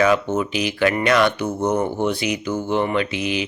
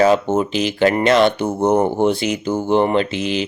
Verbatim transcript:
पोटी कन्या तू गो होसी तू गोमटी